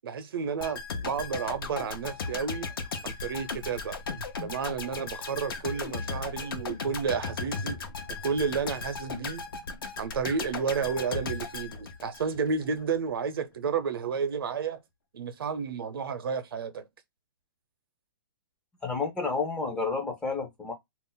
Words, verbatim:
باحس إن أنا باقدر أعبّر عن نفسي أوي عن طريق الكتابة، بمعنى إن أنا باخرّج كل مشاعري وكل أحاسيسي وكل اللي أنا حاسس بيه عن طريق الورقة والقلم اللي في إيدي، إحساس جميل جدًا وعايزك تجرّب الهواية دي معايا، إن فعلًا الموضوع هيغيّر حياتك. أنا ممكن أقوم أجرّبها فعلًا في مرة.